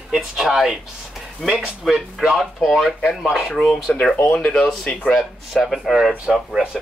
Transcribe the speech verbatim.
It's chives, mixed with ground pork and mushrooms and their own little secret seven herbs of recipe.